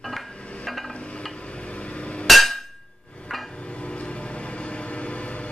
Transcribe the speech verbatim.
(no speech)